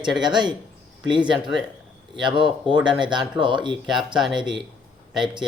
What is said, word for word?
ఇచ్చాడు కదా, please enter above code అనే దాంట్లో ఈ క్యాప్చా అనేది టైప్ చేసి